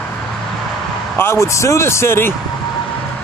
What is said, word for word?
I would sue the city